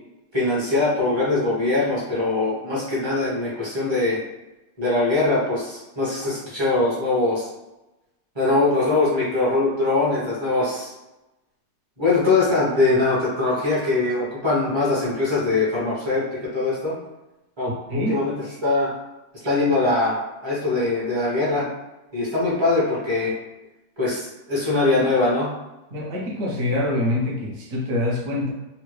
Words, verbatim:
financiada por grandes gobiernos, pero más que nada en cuestión de, de la guerra, pues no sé si has escuchado los nuevos, los nuevos, los nuevos microdrones, las nuevas, bueno, toda esta de nanotecnología que ocupan más las empresas de farmacéutica y todo esto, oh, últimamente se está, está yendo a, la, a esto de, de la guerra, y está muy padre porque pues es un área nueva, ¿no? Bueno, hay que considerar obviamente que si tú te das cuenta,